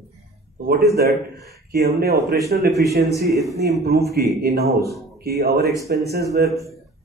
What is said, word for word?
what is that कि हमने operational efficiency इतनी इंप्रूव की इन हाउस कि आवर एक्सपेंसेस वर